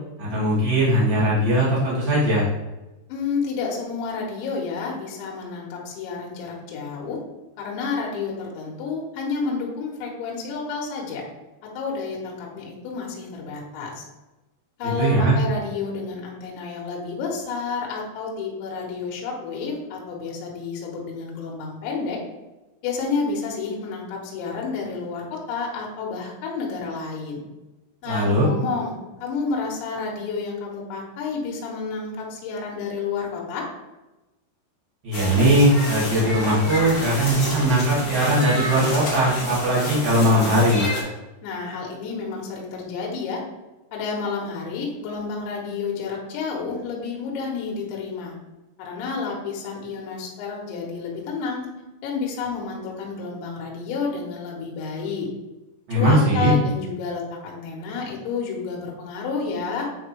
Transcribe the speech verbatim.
Atau mungkin hanya radio tertentu saja? Hmm, tidak semua radio ya bisa menangkap siaran jarak jauh karena radio tertentu hanya mendukung frekuensi lokal saja atau daya tangkapnya itu masih terbatas. Gitu Kalau ya? pakai radio dengan antena yang lebih besar atau tipe radio shortwave atau biasa disebut dengan gelombang pendek, biasanya bisa sih menangkap siaran dari luar kota atau bahkan negara lain. Nah, Lalu, ngomong-ngomong, kamu merasa radio yang kamu pakai bisa menangkap siaran dari luar kota? iya nih, radio di rumahku kadang bisa menangkap siaran dari luar kota, apalagi kalau malam hari. Nah, hal ini memang sering terjadi ya. Pada malam hari, gelombang radio jarak jauh lebih mudah nih diterima karena lapisan ionosfer jadi lebih tenang dan bisa memantulkan gelombang radio dengan lebih baik. Memang Cuaca sih, dan juga letak antena itu juga berpengaruh ya.